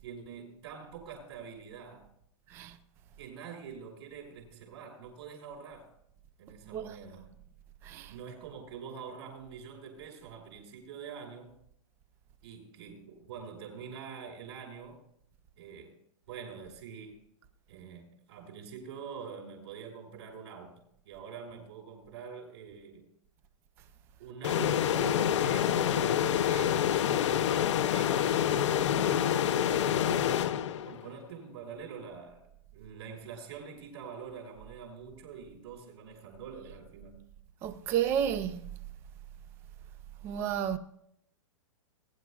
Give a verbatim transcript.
tiene tan poca estabilidad que nadie lo quiere preservar. No podés ahorrar en esa Wow. moneda. No es como que vos ahorrás un millón de pesos a principio de año y que cuando termina el año, eh, bueno, decís, eh, al principio me podía comprar un auto y ahora me puedo comprar eh, una por ponerte un paralelo, la, la inflación le quita valor a la moneda mucho y todo se maneja en dólares al final. Ok. Wow.